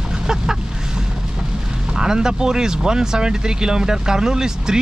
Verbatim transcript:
Anantapur is one seventy-three kilometers, Kurnool is three